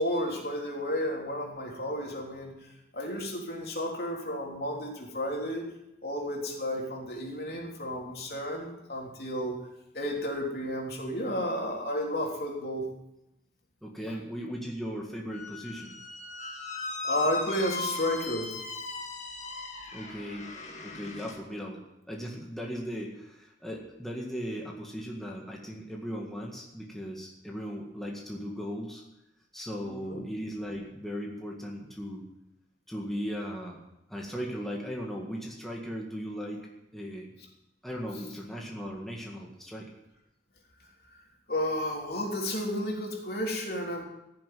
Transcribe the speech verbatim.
Sports, by the way, one of my hobbies. I mean, I used to train soccer from Monday to Friday, always like on the evening from seven until eight thirty p m. So yeah, I love football. Okay, and whi- which is your favorite position? I play as a striker. Okay, okay, yeah, for me, no. I just that is the uh, that is the a position that I think everyone wants because everyone likes to do goals. So it is like very important to to be a, a striker. Like I don't know which striker do you like? Uh, I don't know international or national striker. Uh, well, that's a really good question.